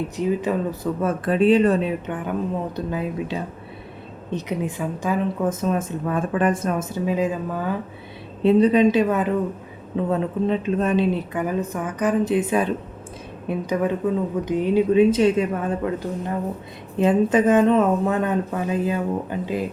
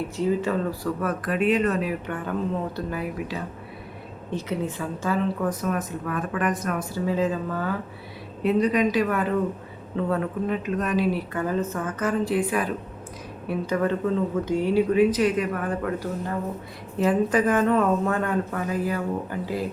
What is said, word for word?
జీవితంలో శుభ గడియలు అనేవి ప్రారంభమవుతున్నాయి బిడ్డ. ఇక నీ సంతానం కోసం అసలు బాధపడాల్సిన అవసరమే లేదమ్మా. ఎందుకంటే వారు నువ్వు అనుకున్నట్లుగానే నీ కలలు సాకారం చేశారు. ఇంతవరకు నువ్వు దేని గురించి అయితే బాధపడుతున్నావో, ఎంతగానో అవమానాలు పాలయ్యావో, అంటే